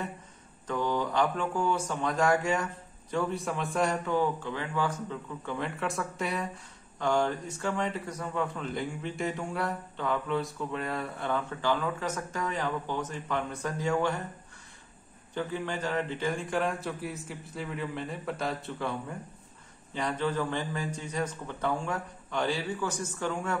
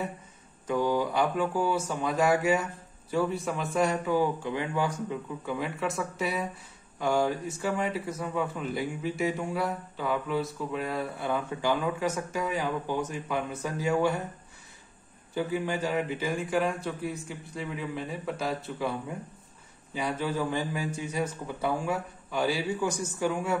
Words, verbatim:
तो आप लोग को समझ आ गया। जो भी समस्या है तो कमेंट बॉक्स में बिल्कुल कमेंट कर सकते हैं, और इसका मैं डिस्क्रिप्शन बॉक्स में लिंक भी दे दूंगा, तो आप लोग इसको बढ़िया आराम से डाउनलोड कर सकते हो। यहाँ पर बहुत सी इंफॉर्मेशन दिया हुआ है जो कि मैं ज़्यादा डिटेल नहीं कर रहा, जो कि इसके पिछले वीडियो में मैंने बता चुका हूँ। मैं यहाँ जो जो मेन मेन चीज़ है उसको बताऊंगा, और ये भी कोशिश करूंगा